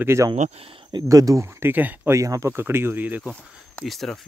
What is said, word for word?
के जाऊँगा गद्दू, ठीक है। और यहाँ पर ककड़ी हो रही है देखो इस तरफ।